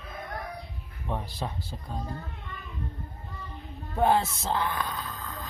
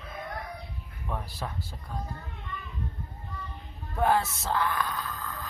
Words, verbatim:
Basah sekali. Basah.